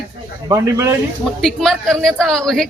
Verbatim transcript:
भांडी मिळाली, मग टिकमार्क करण्याचा हे